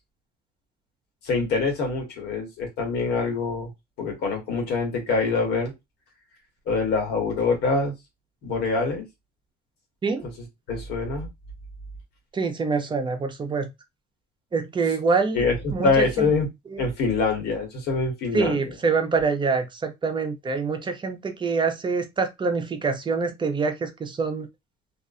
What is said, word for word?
se interesa mucho. Es, es también algo, porque conozco mucha gente que ha ido a ver lo de las auroras boreales. ¿Sí? Entonces, ¿te suena? Sí, sí me suena, por supuesto. Es que Y igual eso está, mucha eso es gente, en, en Finlandia, eso se ve en sí, Finlandia. se van para allá, exactamente. Hay mucha gente que hace estas planificaciones de viajes que son